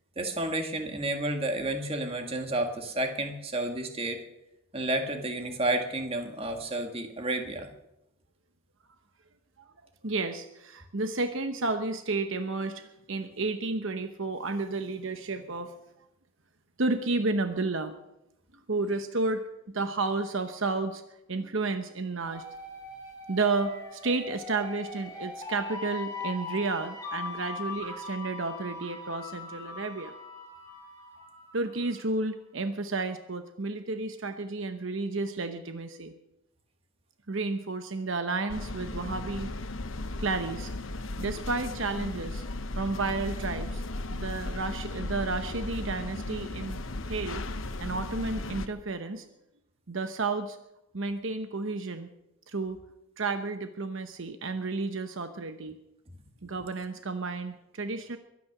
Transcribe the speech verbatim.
This foundation enabled the eventual emergence of the Second Saudi state and later the unified kingdom of Saudi Arabia. Yes, the second Saudi state emerged in eighteen twenty-four under the leadership of Turki bin Abdullah, who restored the House of Saud's influence in Najd. The state established in its capital in Riyadh and gradually extended authority across Central Arabia. Turkey's rule emphasized both military strategy and religious legitimacy, reinforcing the alliance with Wahhabi Clarice. Despite challenges from viral tribes, the, Rash- the Rashidi dynasty inhaled an Ottoman interference. The Souths maintained cohesion through tribal diplomacy and religious authority. Governance combined traditional